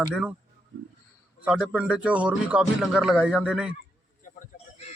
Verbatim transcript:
ਜਾਂਦੇ ਨੂੰ। ਸਾਡੇ ਪਿੰਡ 'ਚ ਹੋਰ ਵੀ ਕਾਫੀ ਲੰਗਰ ਲਗਾਏ ਜਾਂਦੇ ਨੇ।